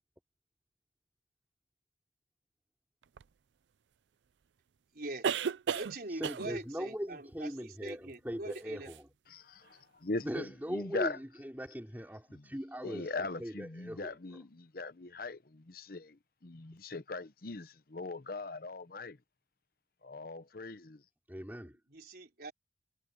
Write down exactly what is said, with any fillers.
Yeah. Continue. Go There's ahead. no Say, way um, you came in here and played the air horn. There's no you way got, you came back in here after two hours. Hey, Alex, you, you got horn, me. Bro. You got me hyped when you say you say Christ Jesus is Lord God Almighty. All praises. Amen. You see. I